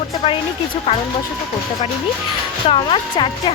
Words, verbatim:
করতে পারিনি, কিছু কারণবশত করতে পারিনি। তো আমার চারটে